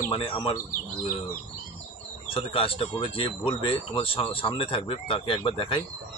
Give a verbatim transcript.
মানে আমার সাথে কাজটা করবে, যে বলবে তোমাদের সামনে থাকবে তাকে একবার দেখাই।